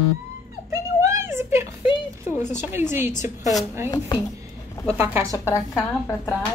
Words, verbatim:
Pennywise, perfeito. Você chama ele de, tipo, enfim. Vou botar a caixa pra cá, pra trás.